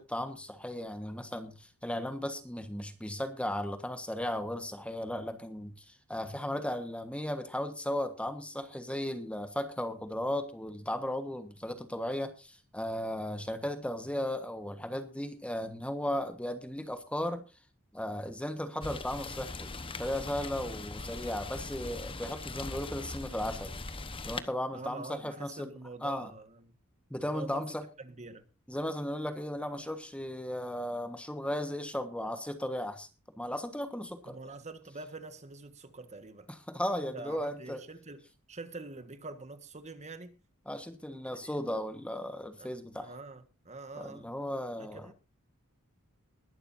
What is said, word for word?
الطعام الصحية. يعني مثلا الإعلام بس مش مش بيشجع على الأطعمة السريعة أو غير الصحية، لا، لكن آه، في حملات إعلامية بتحاول تسوق الطعام الصحي زي الفاكهة والخضروات والطعام العضوي والمنتجات الطبيعية. آه، شركات التغذية أو الحاجات دي، آه، إن هو بيقدم ليك أفكار آه، إزاي أنت تحضر الطعام الصحي بطريقة سهلة وسريعة، بس بيحط زي ما بيقولوا كده السم في العسل. لو أنت بعمل طعام اه صحي في بحس نفس ال... الموضوع آه بتعمل الموضوع طعام فيه صحي، فكرة كبيرة. زي مثلا يقول لك ايه، لا ما اشربش آه، مشروب غازي، اشرب عصير طبيعي احسن. طب ما العصير الطبيعي كله طب سكر. ما الآثار الطبيعية فيها نفس نسبة السكر تقريبا. اه يعني اللي هو انت انت شلت ال... شلت البيكربونات الصوديوم يعني. آه، شلت الصودا يعني او ال- الفيس اه بتاعها. اه اه, اللي آه. هو لكن